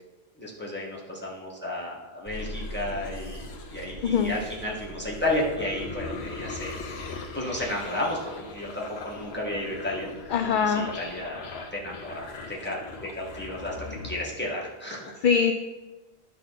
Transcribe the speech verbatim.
Después de ahí nos pasamos a a Bélgica y y ahí y Ujú. al final fuimos a Italia, y ahí fue donde ya se pues nos enamoramos, porque, pues, yo tampoco nunca había ido a Italia. Y sí, Ajá. Italia te enamora, te ca te cautiva, hasta te quieres quedar. Sí.